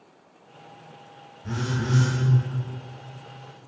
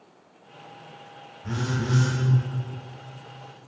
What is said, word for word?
(no speech)